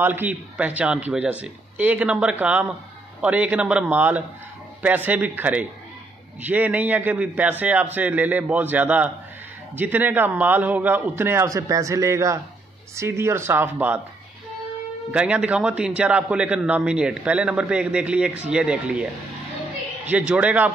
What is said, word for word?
माल की पहचान की वजह से, एक नंबर काम और एक नंबर माल, पैसे भी खरे। ये नहीं है कि भी पैसे आपसे ले ले बहुत ज़्यादा, जितने का माल होगा उतने आपसे पैसे लेगा, सीधी और साफ बात। गायें दिखाऊंगा तीन चार आपको, लेकिन नॉमिनेट। पहले नंबर पे एक देख ली, एक ये देख ली है, ये जोड़ेगा